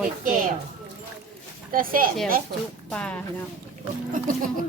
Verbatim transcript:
แจ่วจะแซ่บได้จุปลาเนาะ